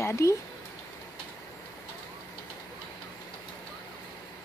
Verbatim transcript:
Daddy?